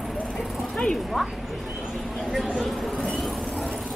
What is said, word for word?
还有吗？